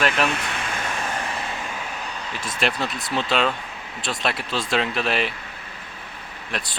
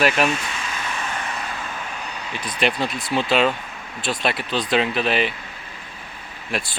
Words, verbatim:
Second, it is definitely smoother, just like it was during the day. Let's